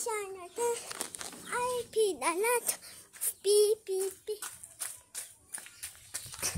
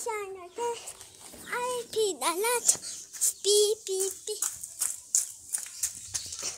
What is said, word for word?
Canada, I pedalat, beep beep beep.